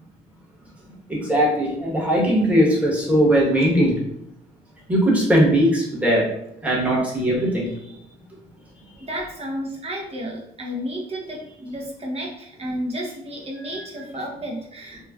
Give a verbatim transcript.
Exactly, and the hiking trails were so well maintained. You could spend weeks there and not see everything. That sounds ideal. I need to di- disconnect and just be in nature for a bit.